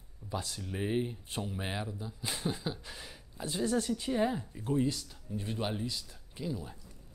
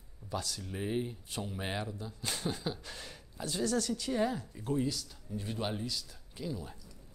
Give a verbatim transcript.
vacilei, sou um merda. Às vezes a gente é egoísta, individualista. Quem não é?